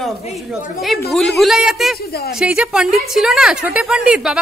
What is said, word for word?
এই ভুল ভুলাইয়াতে সেই যে পণ্ডিত ছিল না, ছোট পণ্ডিত বাবা